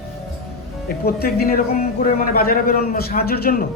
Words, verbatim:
প্রত্যেক দিন এরকম করে মানে বাজারে বেরোন সাহায্যের জন্য?